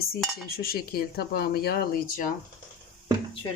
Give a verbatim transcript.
için şu şekil tabağımı yağlayacağım. Şöyle